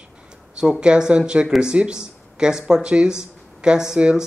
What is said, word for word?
So cash and check receipts, cash purchase, cash sales,